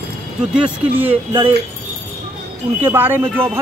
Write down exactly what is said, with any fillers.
जो देश के लिए लड़े, उनके बारे में जो